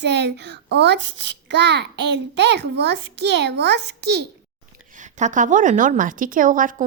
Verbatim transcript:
Ոչ չկա, այնտեղ ոսկի է, ոսկի։ Թագավորը նոր մարդիկ է ուղարկում